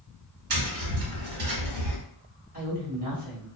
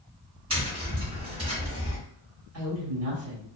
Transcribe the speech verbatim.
I owed him nothing.